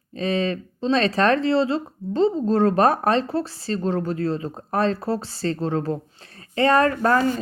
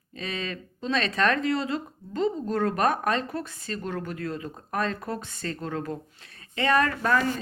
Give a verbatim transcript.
E, buna eter diyorduk. Bu gruba alkoksi grubu diyorduk. Alkoksi grubu. Eğer ben